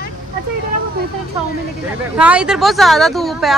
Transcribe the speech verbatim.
अच्छा इधर आपको छाँव में लेके हाँ इधर बहुत ज्यादा धूप है।